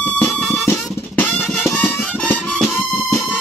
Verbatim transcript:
(no speech)